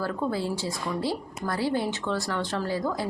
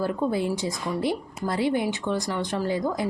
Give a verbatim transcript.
వరకు వేయించేసుకోండి. మరీ వేయించుకోవాల్సిన అవసరం లేదు.